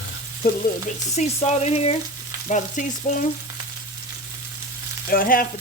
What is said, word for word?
Put a little bit of sea salt in here, about a teaspoon, or half a